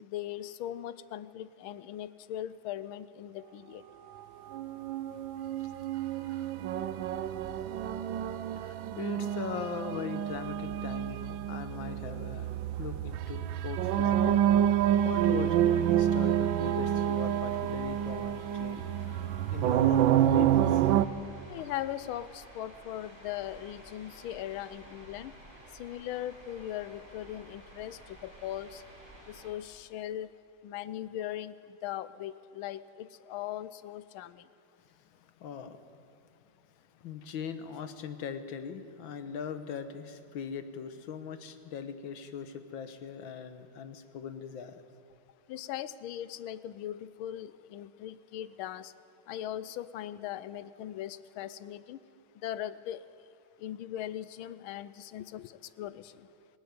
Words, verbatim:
There's so much conflict and intellectual ferment in the period. It's a very dramatic time, you know. I might have a look into Portugal. What about you? Any historical periods you are particularly drawn to in the Renaissance? I have a soft spot for the Regency era in England, similar to your Victorian interest, the balls, the social maneuvering, the wit. Like it's all so charming. Uh, Jane Austen territory. I love that period too. So much delicate social pressure and unspoken desires. Precisely, it's like a beautiful, intricate dance. I also find the American West fascinating, the rugged individualism and the sense of exploration.